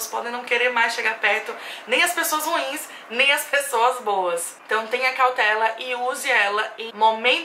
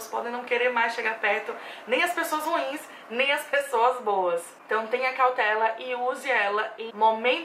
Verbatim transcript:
podem não querer mais chegar perto, nem as pessoas ruins, nem as pessoas boas. Então tenha cautela e use ela em momentos